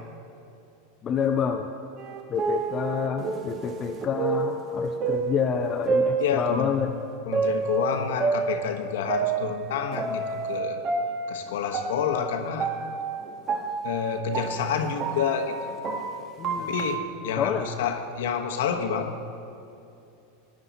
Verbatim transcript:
Bener bang, B P K, B P P K harus kerja ini ekstra ya, banget. Kementerian Keuangan, K P K juga harus turun tangan gitu ke ke sekolah-sekolah karena eh, kejaksaan juga gitu. Tapi yang harus yang harus salut nih bang,